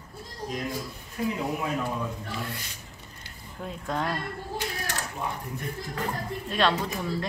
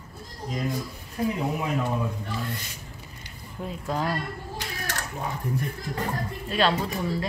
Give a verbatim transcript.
얘는 품이 너무 많이 나와가지고. 그러니까. 와, 냄새 좋다. 여기 안 붙었는데?